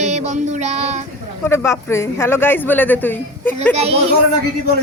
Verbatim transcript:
বন্ধুরা ওরে বাপরে হ্যালো গাইস বলে দে তুই হ্যালো গাইস